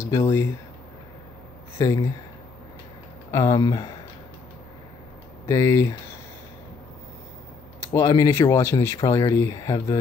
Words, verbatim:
Billy thing. Um, they, well, I mean, if you're watching this, you probably already have the